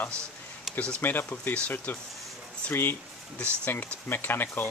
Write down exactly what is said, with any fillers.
else, because it's made up of these sort of three distinct mechanical